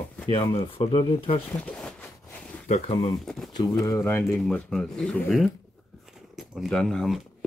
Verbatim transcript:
Hier haben wir eine vordere Tasche. Da kann man Zubehör reinlegen, was man dazu will. Und dann haben